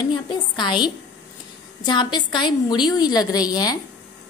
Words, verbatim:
यहाँ पे स्काई, जहाँ पे स्काई मुड़ी हुई लग रही है